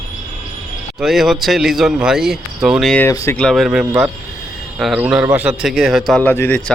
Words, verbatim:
তো এই হচ্ছে লিজন ভাই, তো উনি এফসি ক্লাবের মেম্বার, আর ওনার বাসার থেকে হয়তো আল্লাহ যদি